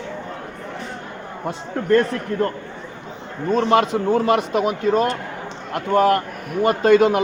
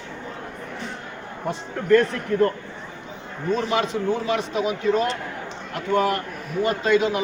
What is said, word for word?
First basic ಇದು. ನೂರು marks ನೂರು ಮಾರ್ಕ್ಸ್ ತೊಗೊತಿರೋ ಅಥವಾ ಮೂವತ್ತೈದು